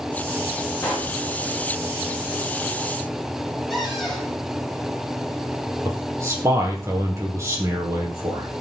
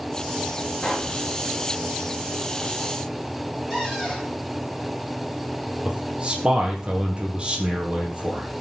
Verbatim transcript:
Spy fell into the snare laid for him.